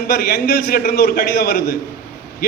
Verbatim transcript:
நண்பர் எங்கெல்ஸ் கிட்ட இருந்து ஒரு கடிதம் வருது.